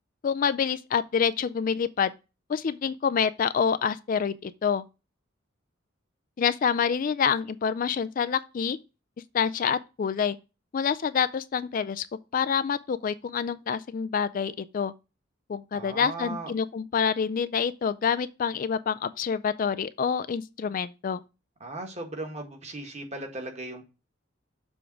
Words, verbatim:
Kung mabilis at diretsong lumilipad, posibleng kometa o asteroid ito. Sinasama rin nila ang impormasyon sa laki, distansya at kulay mula sa datos ng teleskop para matukoy kung anong klaseng bagay ito. Kung kadalasan, Ah, kinukumpara rin nila ito gamit pang iba pang observatory o instrumento. ah, sobrang mabubusisi pala talaga yung